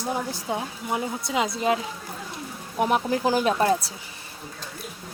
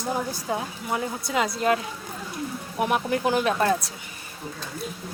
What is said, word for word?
এমন অবস্থা, মনে হচ্ছে না আজকে আর কমাকমির কোনো ব্যাপার আছে।